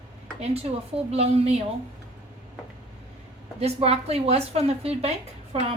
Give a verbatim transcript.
into a full-blown meal. This broccoli was from the food bank from